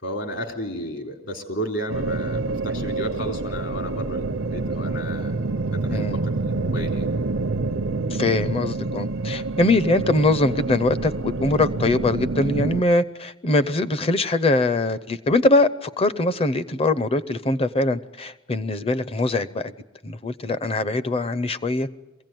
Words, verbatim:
فهو أنا آخري بscroll يعني ما ب ما بافتحش فيديوهات خالص وأنا وأنا برّه البيت أو أنا فاتح إمم. باقة الموبايل يعني. فاهم قصدك آه. جميل، يعني أنت منظّم جدًا وقتك وأمورك طيبة جدًا، يعني ما ما بت بتخلّيش حاجة تليك. طب أنت بقى فكّرت مثلًا لقيت بقى موضوع التليفون ده فعلًا بالنسبة لك مُزعج بقى جدًا، فقُلت لأ أنا هابعده بقى عني شوية